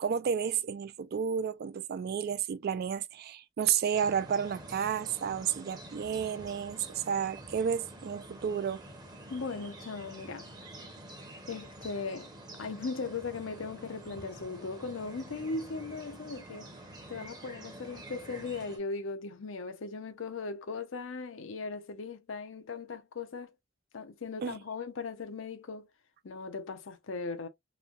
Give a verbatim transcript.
¿Cómo te ves en el futuro con tu familia? Si planeas, no sé, ahorrar para una casa o si ya tienes, o sea, ¿qué ves en el futuro? Bueno, chamo, mira, este, hay muchas cosas que me tengo que replantear, sobre todo cuando me estoy diciendo eso de que te vas a poner a hacer la especialidad, y yo digo, Dios mío, a veces yo me cojo de cosas y Araceli está en tantas cosas, tan- siendo tan joven para ser médico, no te pasaste de verdad.